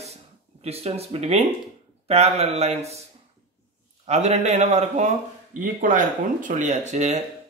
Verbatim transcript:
distance between parallel lines. அது ரெண்டும் என்னவா இருக்கும் ஈக்குவலா இருக்கும்னு சொல்லியாச்சு.